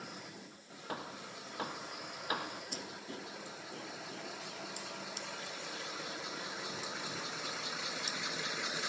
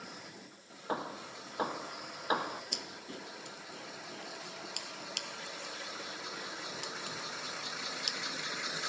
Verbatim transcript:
(no speech)